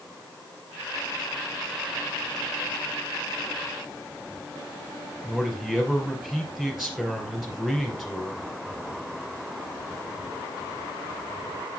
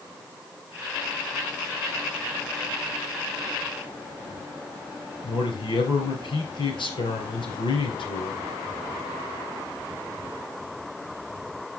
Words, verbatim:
Nor did he ever repeat the experiment of reading to her.